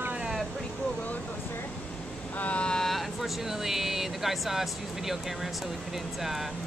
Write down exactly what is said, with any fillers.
On a pretty cool roller coaster. Uh, unfortunately, the guy saw us use video cameras, so we couldn't uh,